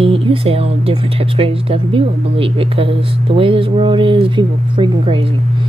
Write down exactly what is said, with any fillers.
You say all different types of crazy stuff and people believe it, because the way this world is, people are freaking crazy.